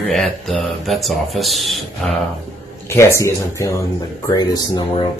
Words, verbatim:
At the vet's office, uh, Cassie isn't feeling the greatest in the world.